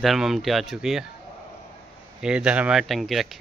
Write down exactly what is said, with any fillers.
इधर ममटी आ चुकी है। ये इधर हमारी टंकी रखी